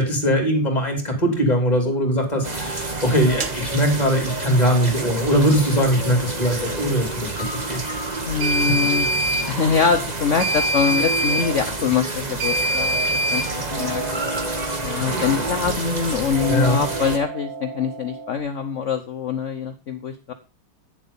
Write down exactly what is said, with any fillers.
Ist ja irgendwann mal eins kaputt gegangen oder so, wo du gesagt hast, okay, ich merke gerade, ich kann gar nicht ohne. Oder würdest du sagen, ich merke das vielleicht auch ohne, dass das kaputt geht? Naja, als ich gemerkt, dass beim letzten Handy der Akku immer schwächer wird, da ist ganz gut gemerkt. Wenn ich laden und ja, voll nervig, dann kann ich es ja nicht bei mir haben oder so, ne, je nachdem, wo ich gerade